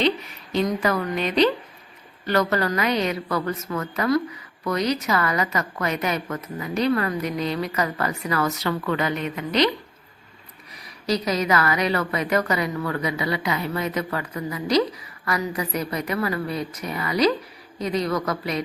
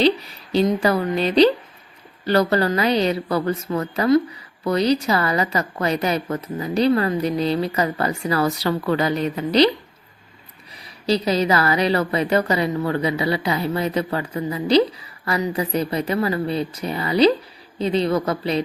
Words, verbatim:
ఇంత ఉండేది లోపల ఉన్న ఎయిర్ బబుల్స్ మొత్తం పోయి చాలా తక్కువ అయితే అయిపోతుందండి. మనం దీన్ని ఏమీ కదపాల్సిన అవసరం కూడా లేదండి. ఇక ఇది ఆరేలోపు అయితే ఒక రెండు మూడు గంటల టైం అయితే పడుతుందండి. అంతసేపు అయితే మనం వెయిట్ చేయాలి. ఇది ఒక ప్లేట్